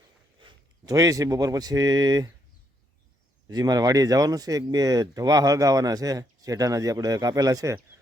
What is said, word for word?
જોઈએ છીએ બપોર પછી હજી મારે વાડીએ જવાનું છે, એક બે ઢવા હળગાવાના છે શેઢાના જે આપણે કાપેલા છે